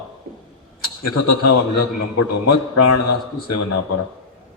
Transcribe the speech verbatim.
यथा तथा विधातु लंपटो मत प्राण नास्तु सेवनापरा।